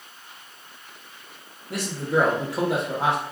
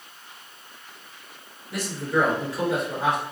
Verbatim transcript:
This is the girl who told us we're hospitals.